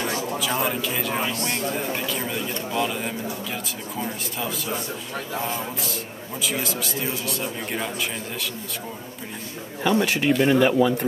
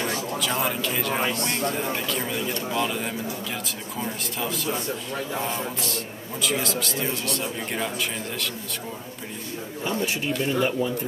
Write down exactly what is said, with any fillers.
Like John and K J on the wings, they can't really get the ball to them and then get it to the corner. It's tough. So uh, once once you get some steals and stuff, you get out in transition and score pretty easy. How much have you been in that one three?